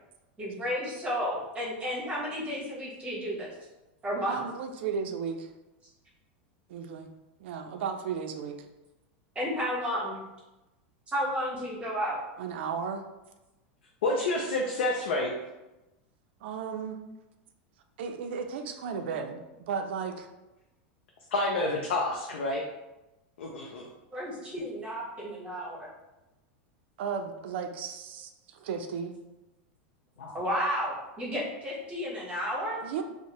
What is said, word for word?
You pray so. And, and how many days a week do you do this? Or month? Like three days a week, usually. Yeah, about three days a week. And how long? How long do you go out? An hour. What's your success rate? Um, it, it, it takes quite a bit, but like... Time over task, right? Where's she knock in an hour? Uh, like fifty. Wow, you get fifty in an hour? Yep.